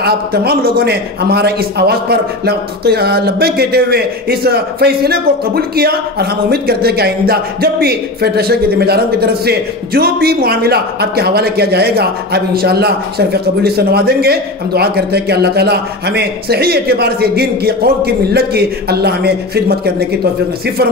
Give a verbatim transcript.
आप तमाम लोगों ने हमारा इस आवाज़ पर लब्बैक कहते हुए इस फैसले को कबूल किया और हम उम्मीद करते हैं कि आइंदा जब भी फेडरेशन के जिम्मेदारों की तरफ से जो भी मामला आपके हवाले किया जाएगा आप इंशाअल्लाह शर्फ कबूली से नवाजेंगे। हम दुआ करते हैं कि अल्लाह ताला हमें सही एतबार से दीन की, कौम की, मिल्लत की अल्लाह हमें खिदमत करने की तौफीक नसीब फरमाए।